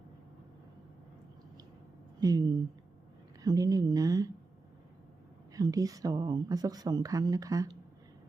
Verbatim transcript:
หนึ่งครั้งที่หนึ่งนะครั้งที่สองเอาสักสองครั้งนะคะ